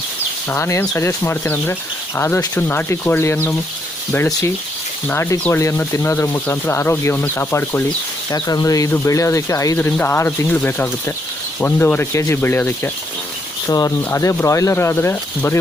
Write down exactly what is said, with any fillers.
ನಾನೇನು ಸಜೆಸ್ಟ್ ಮಾಡ್ತೀನಂದರೆ ಆದಷ್ಟು ನಾಟಿ ಕೋಳಿಯನ್ನು ಬೆಳೆಸಿ ನಾಟಿ ಕೋಳಿಯನ್ನು ತಿನ್ನೋದ್ರ ಮುಖಾಂತರ ಆರೋಗ್ಯವನ್ನು ಕಾಪಾಡಿಕೊಳ್ಳಿ. ಯಾಕಂದರೆ ಇದು ಬೆಳೆಯೋದಕ್ಕೆ ಐದರಿಂದ ಆರು ತಿಂಗಳು ಬೇಕಾಗುತ್ತೆ, ಒಂದೂವರೆ ಕೆ ಜಿ ಬೆಳೆಯೋದಕ್ಕೆ. ಸೊ ಅದೇ ಬ್ರಾಯ್ಲರ್ ಆದರೆ ಬರೀ